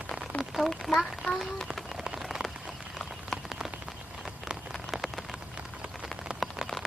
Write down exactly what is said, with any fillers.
Tốt đó.